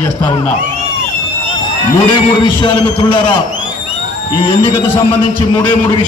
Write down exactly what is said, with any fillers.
చేస్తా ఉన్నా మూడే మూడు విషయాలు మిత్రులారా ఈ ఎన్నికకు సంబంధించి మూడే మూడు